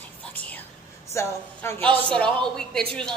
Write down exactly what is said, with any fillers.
Fuck you. So, I don't give oh, a shit. Oh, so the whole week that you was on